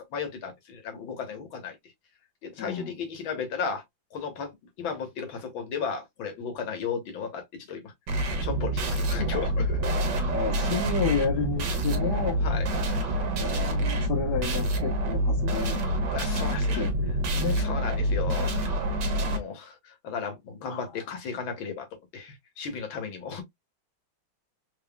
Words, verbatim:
迷ってたんですね。なんか動かない、動かないって。で、最終的に調べたら、このパ今持っているパソコンでは、これ動かないよっていうのが分かって、ちょっと今、しょっぽりしました、今日は。何をやるにしても、はい、それなりのスペックのパソコン。そうなんですね。そうなんですよ。もうだから、もう頑張って稼がなければと思って、趣味のためにも。